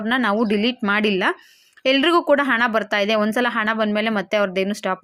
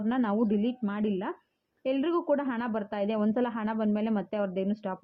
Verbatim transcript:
ನಾವು ಡಿಲೀಟ್ ಮಾಡಿಲ್ಲ. ಎಲ್ರಿಗೂ ಕೂಡ ಹಣ ಬರ್ತಾ ಇದೆ. ಒಂದ್ಸಲ ಹಣ ಬಂದಮೇಲೆ ಮತ್ತೆ ಅವ್ರದ್ದೇನು ಸ್ಟಾಪ್